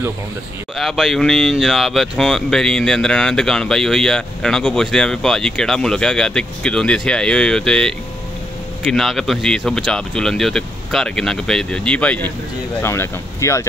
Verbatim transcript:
लोगों को दसी आ भाई हुणी जनाब इत्थों बहरीन के अंदर इन्होंने दुकान पाई हुई है। इन्होंने को पुछते हैं भी भाजी किहड़ा मुल्क है तो कदों दे इत्थे आए हुए हो तो किन्ना क तुसीं इस बचा बचू लैंदे हो तो घर किन्ना क भेजदे हो। जी भाई जी, अस्सलाम वालेकुम, की हाल चाल?